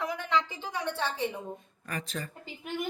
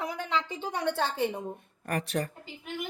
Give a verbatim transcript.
আমাদের নাতি তো আমরা চা খেয়ে নেবো। আচ্ছা, পিঁপড়েগুলো